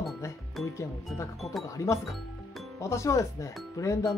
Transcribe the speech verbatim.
もねご意見をいただくことがありますが、私はですねブレンダー